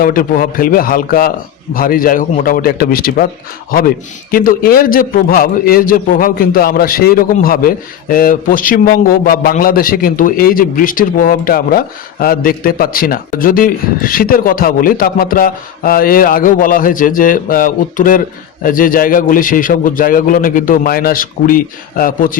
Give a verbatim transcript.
মোটামুটি প্রভাব ফেলবে, হালকা ভারী যাই হোক মোটামুটি একটা বৃষ্টিপাত হবে। কিন্তু এর যে প্রভাব এর যে প্রভাব কিন্তু আমরা সেই রকমভাবে পশ্চিমবঙ্গ বা বাংলাদেশে কিন্তু এই যে বৃষ্টির প্রভাবটা আমরা দেখতে পাচ্ছি না। যদি শীতের কথা বলি, তাপমাত্রা এর আগেও বলা হয়েছে যে উত্তরের যে জায়গাগুলি সেই সব জায়গাগুলো কিন্তু মাইনাস কুড়ি পঁচিশ